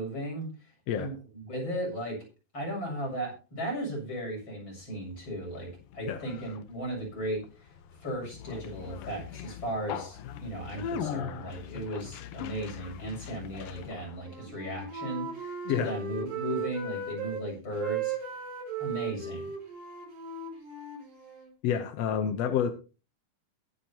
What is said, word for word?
moving Yeah. with it, like, I don't know how that that is a very famous scene too, like, I Yeah. think in one of the great first digital effects as far as, you know, I'm concerned, like, it was amazing, and Sam Neill again, like, his reaction to Yeah. them mo moving, like, they move like birds, amazing. Yeah, um, that wa